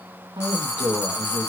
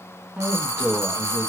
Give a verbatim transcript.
How do I